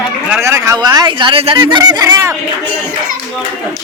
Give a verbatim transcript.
घर घर खाऊ आहे.